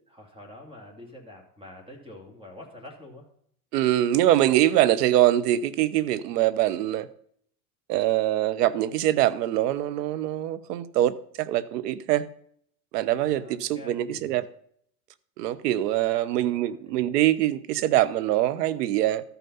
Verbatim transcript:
Hồi hồi đó mà đi xe đạp mà tới trường cũng, gọi là, quá trời đất luôn á. Ừm, nhưng mà mình nghĩ bạn ở Sài Gòn thì cái cái cái việc mà bạn, ờ, ờ, gặp những cái xe đạp mà nó nó nó nó không tốt chắc là cũng ít ha? Bạn đã bao giờ tiếp Ờ, xúc với những cái xe đạp nó, kiểu, à, mình mình mình đi cái cái xe đạp mà nó hay bị, à